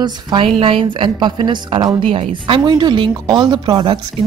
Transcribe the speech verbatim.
fine lines and puffiness around the eyes. I'm going to link all the products in